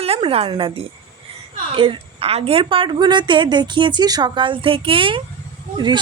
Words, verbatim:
এলাম রান্না দিয়ে। এর আগের পার্টগুলোতে দেখিয়েছি সকাল থেকে